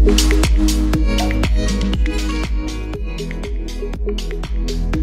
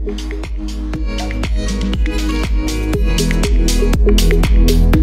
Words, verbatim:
(no speech)